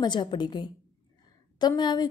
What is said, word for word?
મજા પડી ગઈ. તમે આવી